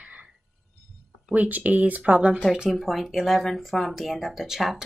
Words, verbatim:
which is problem thirteen point eleven from the end of the chapter.